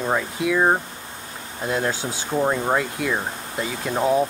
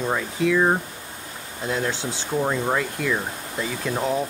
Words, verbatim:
right here, and then there's some scoring right here that you can all